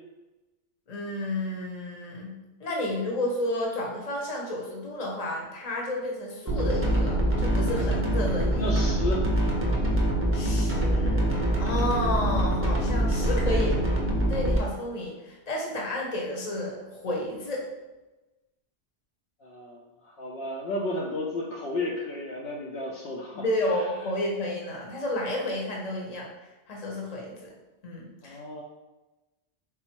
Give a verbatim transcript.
嗯，那你如果说转个方向九十度的话，它就变成竖的一个，就不是横着的一个。十。十。哦，好像十可以。对，你好聪明。但是答案给的是回字。呃，好吧，那不很多字口也可以啊。那你这样说的话，对哦，口也可以呢。他说来回看都一样，他说是回字。嗯。哦，